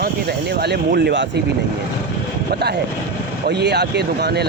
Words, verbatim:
यहाँ के रहने वाले मूल निवासी भी नहीं हैं, पता है। और ये आके दुकानें